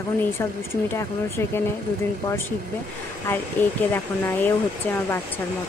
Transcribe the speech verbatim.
এখন এই সব দুষ্টুমিটা এখনও শেখে নেই, দুদিন পর শিখবে। আর একে দেখো না, এও হচ্ছে আমার বাচ্চার মতো।